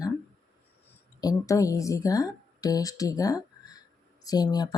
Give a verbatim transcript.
ఎంతో ఈజీగా టేస్టీగా సేమియా